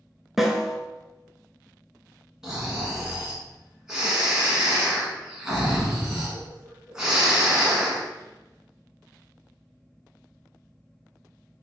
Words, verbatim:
(no speech)